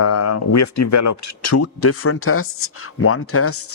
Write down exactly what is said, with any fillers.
Uh, we have developed two different tests. One test